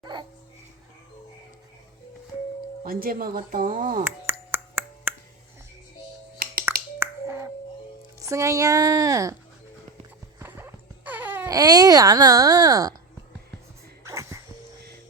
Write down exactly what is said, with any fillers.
언제 먹었어? 승아야. 에이, 안 와.